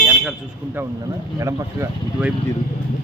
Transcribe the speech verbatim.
వెనకాల చూసుకుంటా ఉన్నాను, ఎడం పక్కగా ఇటువైపు తిరుగుతుంది.